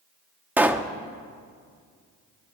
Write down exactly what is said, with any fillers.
(no speech)